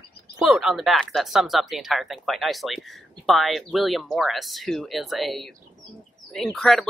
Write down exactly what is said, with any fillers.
quote on the back that sums up the entire thing quite nicely by William Morris, who is a incredibly